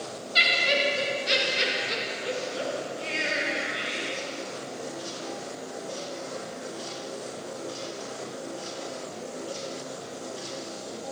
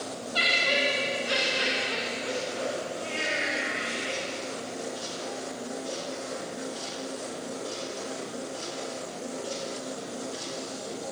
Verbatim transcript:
(no speech)